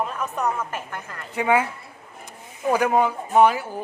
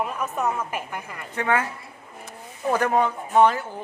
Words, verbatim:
เอาซองมาแปะต่างหากใช่ไหมโอ้แต่มองมองนี่โอ้